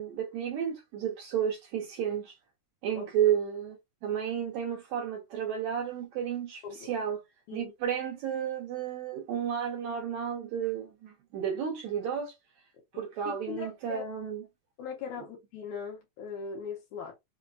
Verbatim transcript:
de acolhimento de pessoas deficientes, em que também tem uma forma de trabalhar um bocadinho especial, diferente de um lar normal de, de adultos, de idosos, porque há ali muita... Como é que era a rotina uh, nesse lar?